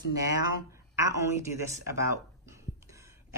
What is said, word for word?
Now, I only do this about